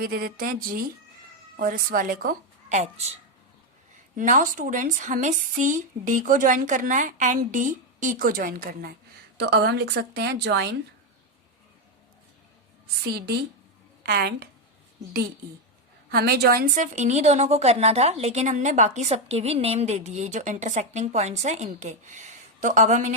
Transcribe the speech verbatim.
दे देते हैं जी और इस वाले को एच। नाउ स्टूडेंट्स हमें सी डी को ज्वाइन करना है एंड डी ई को ज्वाइन करना है। तो अब हम लिख सकते हैं join C D and D E. हमें ज्वाइन सिर्फ इन्हीं दोनों को करना था, लेकिन हमने बाकी सबके भी नेम दे दिए जो इंटरसेक्टिंग पॉइंट्स हैं इनके। तो अब हम इन्हें